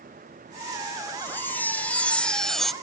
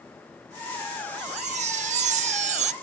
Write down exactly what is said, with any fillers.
(no speech)